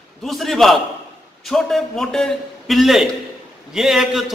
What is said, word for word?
दूसरी बात, छोटे मोटे पिल्ले, ये एक